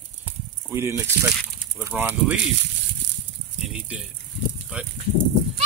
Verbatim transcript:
We didn't expect LeBron to leave, and he did. But